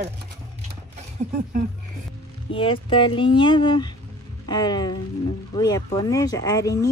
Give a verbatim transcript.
Y esta aliñada ahora voy a poner harinita.